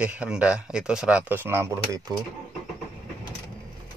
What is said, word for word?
rendah itu seratus enam puluh ribu.